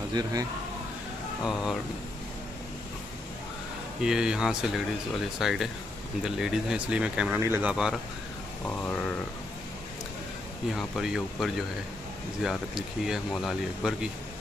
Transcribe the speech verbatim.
हाजिर हैं। और ये यहाँ से लेडीज़ वाली साइड है, अंदर लेडीज़ हैं इसलिए मैं कैमरा नहीं लगा पा रहा। और यहाँ पर ये ऊपर जो है ज़ियारत लिखी है मौला अली अकबर की।